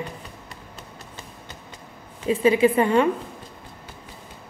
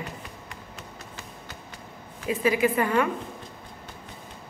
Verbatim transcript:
इस तरीके से हम